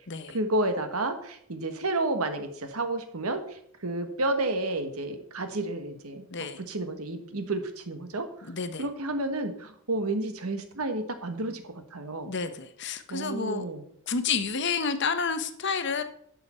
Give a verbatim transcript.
네. 그거에다가 이제 새로 만약에 진짜 사고 싶으면 그 뼈대에 이제 가지를 이제 더 네. 붙이는 거죠. 잎 잎을 붙이는 거죠. 네네. 그렇게 하면은 어 왠지 제 스타일이 딱 만들어질 것 같아요. 네네. 그래서 뭐 오. 굳이 유행을 따르는 스타일은